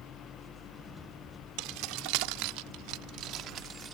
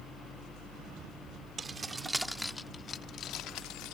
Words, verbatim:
(no speech)